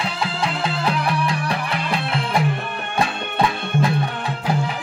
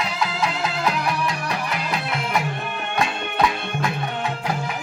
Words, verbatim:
(no speech)